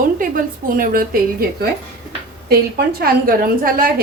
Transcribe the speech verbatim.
दोन table spoon एवढं तेल घेतोय. तेल पण छान गरम झालं आहे.